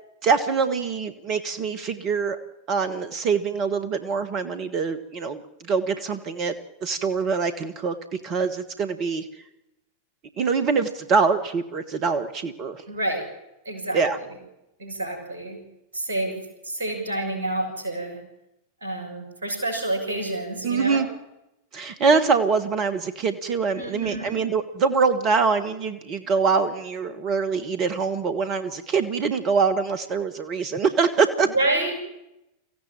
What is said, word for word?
definitely makes me figure on saving a little bit more of my money to, you know, go get something at the store that I can cook because it's gonna be, you know, even if it's a dollar cheaper, it's a dollar cheaper. Right. Yeah. Exactly. Exactly. Save save dining out to um, for special occasions, you know? Mhm. And that's how it was when I was a kid too. I I mean I Mhm. mean the the world now, I mean you you go out and you rarely eat at home, but when I was a kid, we didn't go out unless there was a reason. Right?